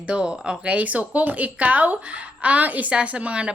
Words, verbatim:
Do. Okay? So, kung ikaw ang isa sa mga